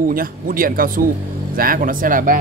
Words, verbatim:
nhá, bút điện cao su. Giá của nó sẽ là ba